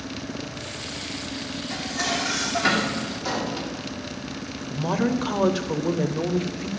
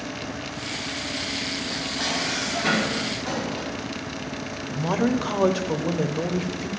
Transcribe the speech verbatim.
Modern college for women only features